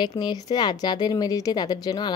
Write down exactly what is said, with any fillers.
cake নিয়ে এসেছে, আর যাদের ম্যারেজ ডে তাদের জন্য